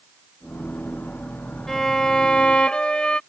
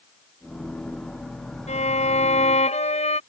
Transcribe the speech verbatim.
(no speech)